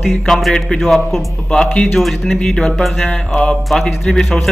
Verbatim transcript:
कम rate पे जो आपको बाकी जो जितने भी डेवलपर्स हैं, बाकी जितने भी सोशल